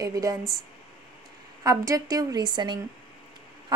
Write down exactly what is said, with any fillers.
evidence. Objective reasoning.